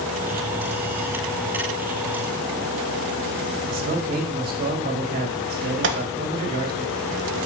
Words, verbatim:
It's located in a small public campus, named after former director